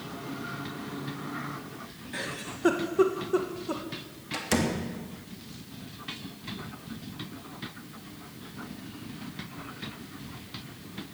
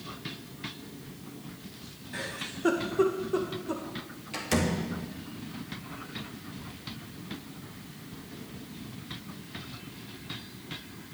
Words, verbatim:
(no speech)